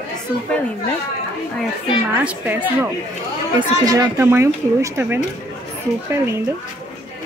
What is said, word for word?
Super linda. Aí aqui tem mais peças, ó. Esse aqui já é o tamanho plus, tá vendo? Super lindo.